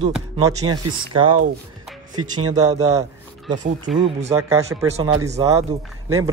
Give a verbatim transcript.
notinha fiscal, fitinha da, da, da Full Turbos, a caixa personalizado. Lembrando